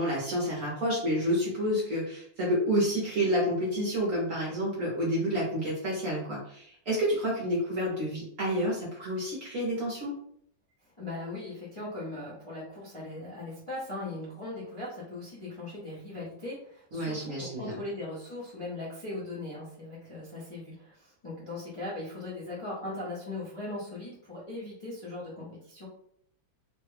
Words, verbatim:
La science, elle rapproche, mais je suppose que ça peut aussi créer de la compétition, comme par exemple au début de la conquête spatiale, quoi. Est-ce que tu crois qu'une découverte de vie ailleurs, ça pourrait aussi créer des tensions? Bah oui, effectivement, comme euh, pour la course à l'e- à l'espace, hein, il y a une grande découverte, ça peut aussi déclencher des rivalités, Ouais, surtout pour j'imagine bien. contrôler des ressources ou même l'accès aux données, hein. C'est vrai que ça s'est vu. Donc dans ces cas-là, bah, il faudrait des accords internationaux vraiment solides pour éviter ce genre de compétition.